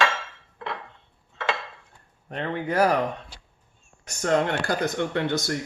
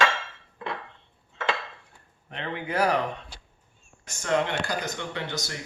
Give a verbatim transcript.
There we go. So I'm going to cut this open just so you